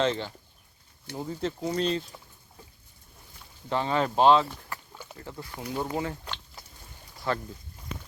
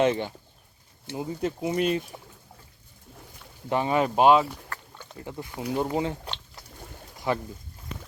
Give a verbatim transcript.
জায়গা, নদীতে কুমির, ডাঙায় বাঘ, এটা তো সুন্দরবনে থাকবে।